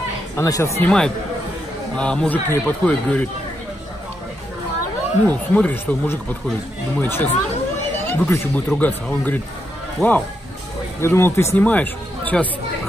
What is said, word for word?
Она сейчас снимает, а мужик к ней подходит, говорит, ну, смотрит, что мужик подходит, думает, сейчас выключу, будет ругаться. А он говорит, вау, я думал, ты снимаешь, сейчас